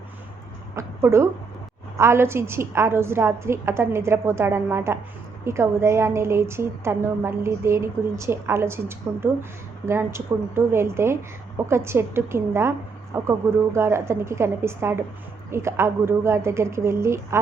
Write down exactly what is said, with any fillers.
అప్పుడు ఆలోచించి ఆ రోజు రాత్రి అతను నిద్రపోతాడనమాట. ఇక ఉదయాన్నే లేచి తను మళ్ళీ దేని గురించి ఆలోచించుకుంటూ గంచుకుంటూ వెళ్తే ఒక చెట్టు కింద ఒక గురువుగారు అతనికి కనిపిస్తాడు. ఇక ఆ గురువుగారి దగ్గరికి వెళ్ళి ఆ